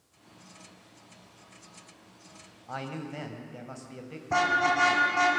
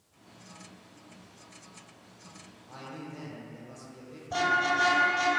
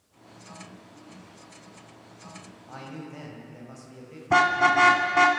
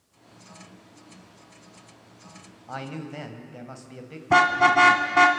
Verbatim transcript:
I knew then there must be a big